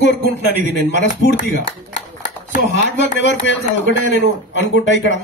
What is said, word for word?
కోరుకుంటున్నాను. ఇది నేను మనస్ఫూర్తిగా. So hard work never fails, అది ఒకటే నేను అనుకుంటా. ఇక్కడ